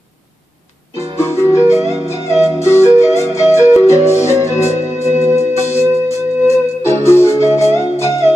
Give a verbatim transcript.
(no speech)